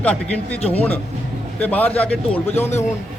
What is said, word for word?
ਘੱਟ ਗਿਣਤੀ 'ਚ ਹੋਣ ਤੇ ਬਾਹਰ ਜਾ ਕੇ ਢੋਲ ਵਜਾਉਂਦੇ ਹੋਣ।